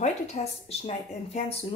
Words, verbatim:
Heute entfernst du